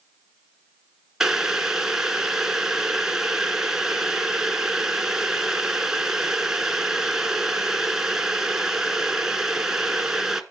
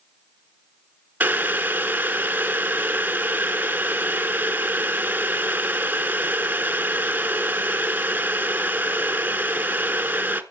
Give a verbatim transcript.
(no speech)